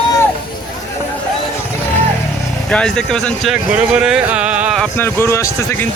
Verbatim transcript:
guys দেখতে পাচ্ছেন check ভরে ভরে আপনার গরু আসতেছে কিন্তু